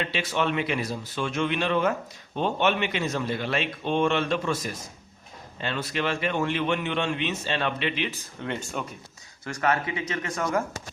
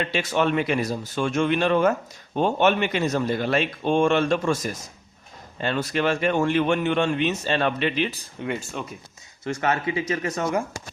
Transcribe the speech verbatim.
Takes all mechanism, सो जो winner होगा वो ऑल मैकेनिज्म लेगा, like overall the process. And उसके बाद क्या, only one neuron wins and update it's weights. Okay, तो इसका आर्किटेक्चर कैसा होगा,